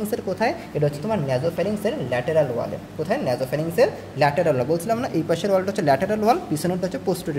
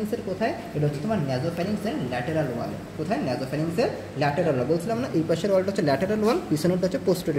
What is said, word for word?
ফ্যারিংসের কোথায়, এটা হচ্ছে তোমার ন্যাজোফ্যারিংসের ল্যাটেরাল ওয়ালে। কোথায়? ন্যাজোফ্যারিংসের ল্যাটেরাল ওয়াল। বলছিলাম না এই পাশের ওয়ালটা হচ্ছে ল্যাটেরাল ওয়াল, পিছনেরটা হচ্ছে পোস্টেরিয়র